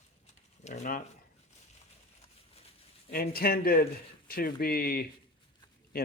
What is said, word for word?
They're not intended to be